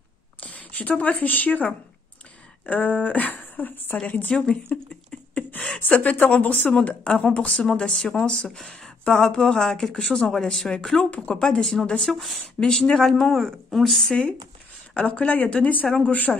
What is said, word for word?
Je suis en train de réfléchir. Euh, ça a l'air idiot, mais ça peut être un remboursement, un remboursement d'assurance par rapport à quelque chose en relation avec l'eau, pourquoi pas des inondations. Mais généralement, on le sait. Alors que là, il a donné sa langue au chat.